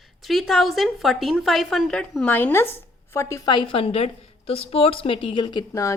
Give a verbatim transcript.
three thousand, fourteen five hundred minus forty five hundred, तो sports material कितना आ